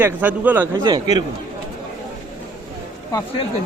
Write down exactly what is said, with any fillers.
এক সাইড দুগুলো খাইছে কিরকম? পাঁচ